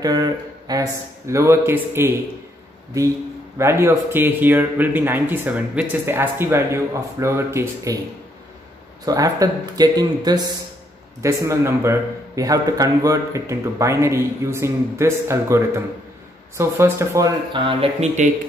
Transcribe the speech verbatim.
as lowercase a, the value of k here will be ninety-seven, which is the ASCII value of lowercase a. So after getting this decimal number, we have to convert it into binary using this algorithm. So first of all, uh, let me take